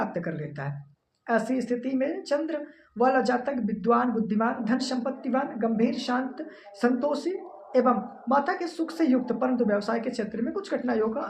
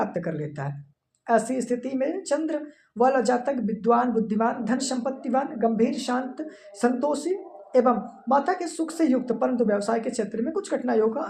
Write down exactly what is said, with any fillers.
प्राप्त कर लेता है। ऐसी स्थिति में चंद्र वाला जातक विद्वान, बुद्धिमान, धन संपत्तिवान, गंभीर, शांत, संतोषी एवं माता के सुख से युक्त, परंतु व्यवसाय के क्षेत्र में कुछ कठिनाइयों का